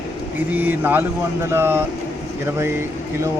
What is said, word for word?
ఇది నాలుగు వందల ఇరవై కిలో